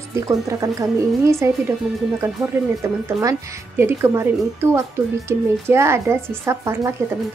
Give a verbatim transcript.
Di kontrakan kami ini saya tidak menggunakan horden ya teman-teman. Jadi kemarin itu waktu bikin meja ada sisa parlak ya teman-teman.